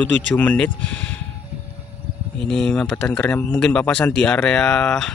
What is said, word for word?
tujuh menit. Ini memang batang kerennya mungkin papasan di area